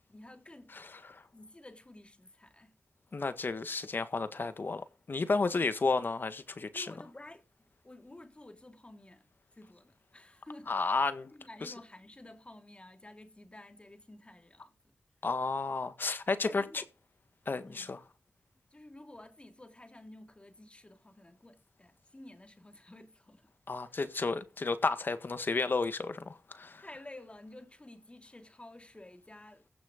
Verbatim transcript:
你还要更仔细的处理食材。那这个时间花的太多了。你一般会自己做呢，还是出去吃呢？我不爱，我如果做我就做泡面最多的。啊，买那种韩式的泡面啊，加个鸡蛋，加个青菜这样。哦，哎，这边儿就，哎，你说。就是如果我要自己做菜，像那种可乐鸡翅的话，可能过新年的时候才会做的。啊，这种这种大菜不能随便露一手是吗？太累了，你就处理鸡翅焯水加